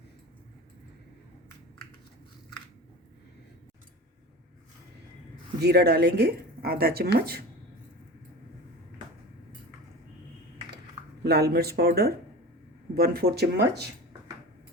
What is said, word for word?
जीरा डालेंगे आधा चम्मच, लाल मिर्च पाउडर वन फोर चम्मच,